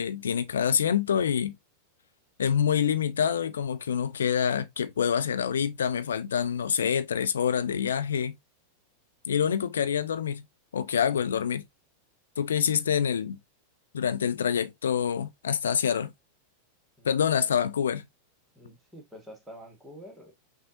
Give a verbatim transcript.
que tiene cada asiento y es muy limitado y como que uno queda, ¿qué puedo hacer ahorita? Me faltan, no sé, tres horas de viaje y lo único que haría es dormir o que hago es dormir. ¿Tú qué hiciste en el, durante el trayecto hasta Seattle? Perdón, hasta Vancouver. Sí, pues hasta Vancouver.